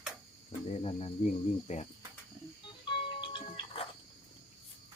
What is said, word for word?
เล่นนั้นยิ่งยิ่งแปด